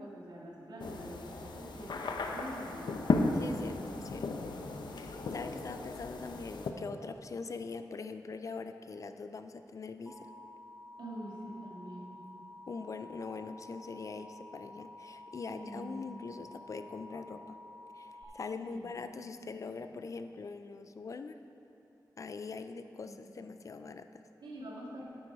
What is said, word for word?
¿Sabe que estaba pensando también? Que otra opción sería, por ejemplo, ya ahora que las dos vamos a tener visa. Ay, sí, también. Un buen, una buena opción sería irse para allá. Y allá uno incluso hasta puede comprar ropa. Sale muy barato si usted logra, por ejemplo, en los Walmart. Ahí hay de cosas demasiado baratas. Sí, vamos a